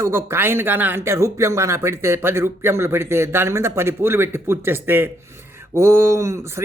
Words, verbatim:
ఒక కాయిన్ గానా అంటే రూప్యం గానా పెడితే, పది రూప్యములు పెడితే దాని మీద పది పూలు పెట్టి పూజ చేస్తే ఓం శ్రీ